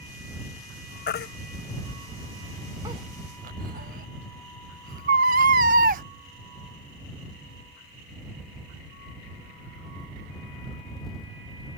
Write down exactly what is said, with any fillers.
(no speech)